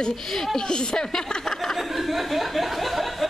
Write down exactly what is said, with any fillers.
Y se me...